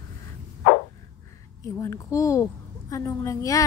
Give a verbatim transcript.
Iwan ko, anong nangyari?